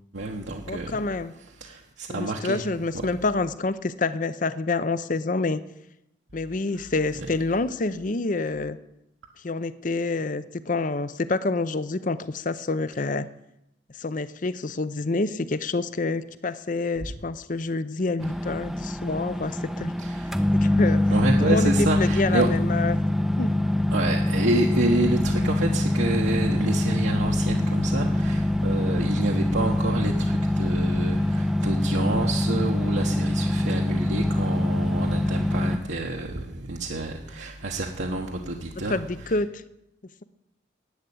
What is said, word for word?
même. Donc, Oh, euh, quand même. ça a Je, tu vois, marqué. je ne me suis Ouais. même pas rendu compte que c'est arrivé, ça arrivait à onze saisons, mais, mais oui, c'était, c'était une longue série. Euh, puis on était, euh, tu sais, qu'on- c'est pas comme aujourd'hui qu'on trouve ça sur, euh, sur Netflix ou sur Disney. C'est quelque chose que, qui passait, je pense, le jeudi à huit heures du soir. Ah, C'était, fait que, euh, Ouais, tout le ouais, monde c'est était ça. plugué à Et, la même on- heure. ouais, et, et le truc en fait, c'est que les séries à l'ancienne comme ça, euh, il n'y avait pas encore les trucs de, d'audience où la série se fait annuler quand on n'atteint pas euh, une cer- un certain nombre Le d'auditeurs. code d'écoute. C'est ça.